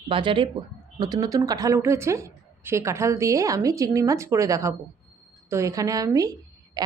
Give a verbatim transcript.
বাজারে নতুন নতুন কাঁঠাল উঠেছে, সেই কাঁঠাল দিয়ে আমি চিংড়ি মাছ করে দেখাবো। তো এখানে আমি